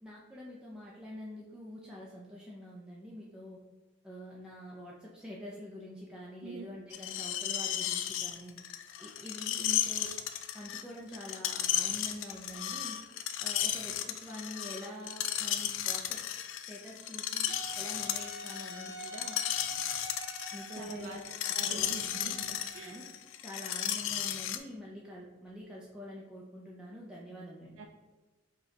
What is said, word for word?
నాకు కూడా మీతో మాట్లాడినందుకు చాలా సంతోషంగా ఉందండి. మీతో ఆహ్, నా వాట్సాప్ స్టేటస్‌ల గురించి కానీ, లేదు అంటే గనక అవతల వారి గురించి కానీ, ఇ ఇవి మీతో పంచుకోవడం చాలా ఆనందంగా ఉందండి. ఆహ్, ఒక వ్యక్తిత్వాన్ని ఎలా మనం వాట్సాప్ స్టేటస్ చూసి ఎలా నిర్ణయిస్తాము అనేది కూడా మీతో చాలా మాట్లాడుతున్నాను. చాలా ఆనందంగా ఉందండి. మళ్ళీ కల్ మళ్ళీ కలుసుకోవాలని కోరుకుంటున్నాను. ధన్యవాదములండి.